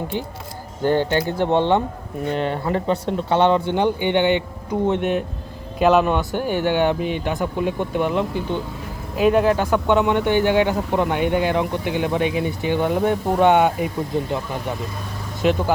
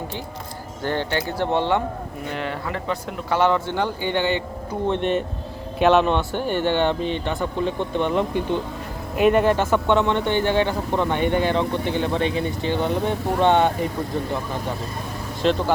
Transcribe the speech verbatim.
ট্যাঙ্কি যে ট্যাঙ্কি যে বললাম হান্ড্রেড পার্সেন্ট কালার অরিজিনাল। এই জায়গায় একটু ওই যে কেলানো আছে, এই জায়গায় আমি টাচ আপ করলে করতে পারলাম, কিন্তু এই জায়গায় টাচ আপ করা মানে তো এই জায়গায় টাচ আপ করা না, এই জায়গায় রং করতে গেলে পরে এখানে স্টিকার করা লাগবে, পুরা এই পর্যন্ত আপনার যাবে সেহেতু